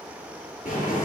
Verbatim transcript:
(no speech)